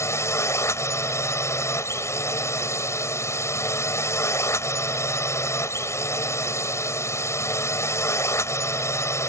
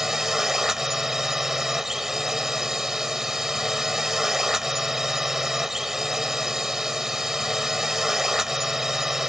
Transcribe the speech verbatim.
(no speech)